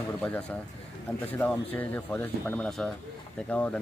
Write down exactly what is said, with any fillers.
करपाचें आसा आनी तशेंच हांव आमचे जे फॉरेस्ट डिपार्टमेंट आसा तेका